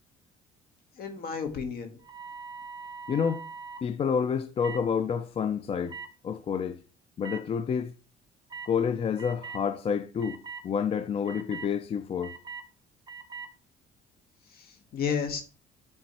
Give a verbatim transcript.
in my opinion. You know, people always talk about the fun side of college, but the truth is, college has a hard side too, one that nobody prepares you for. Yes,